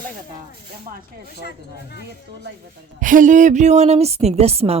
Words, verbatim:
hello everyone, আমি স্নিগ্ধা স্মা